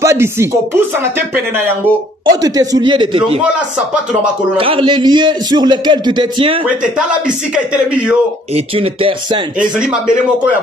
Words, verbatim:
pas d'ici. Ôte tes souliers de tes pieds. Car les lieux sur lesquels tu te tiens est une terre sainte.